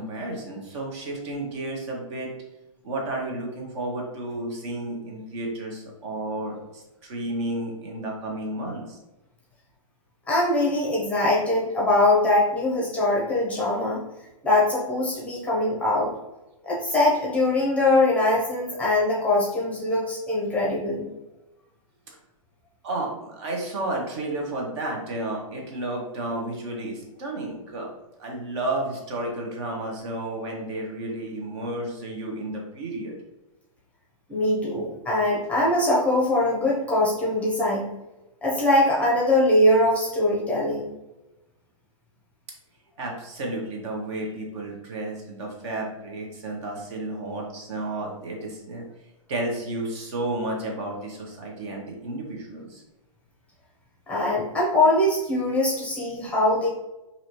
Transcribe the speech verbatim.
comparison. So, shifting gears a bit, what are you looking forward to seeing in theaters or streaming in the coming months? I'm really excited about that new historical drama that's supposed to be coming out. It's set during the Renaissance and the costumes looks incredible. Oh, I saw a trailer for that. Uh, it looked uh, visually stunning. Uh, I love historical dramas uh, when they really immerse you in the period. Me too. And I'm a sucker for a good costume design. It's like another layer of storytelling. Absolutely, the way people dressed, the fabrics, and the silhouettes, uh, it is, uh, tells you so much about the society and the individuals. And I'm always curious to see how they